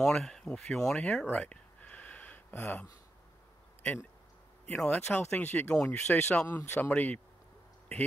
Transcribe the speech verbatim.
want to, if you want to hear it right. Um, and, you know, that's how things get going. You say something, somebody